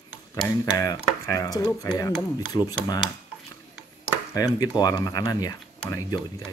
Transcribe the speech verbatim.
Kayaknya kayak kayak Celup, kayak dicelup sama kayak mungkin pewarna makanan ya, warna hijau ini kayak.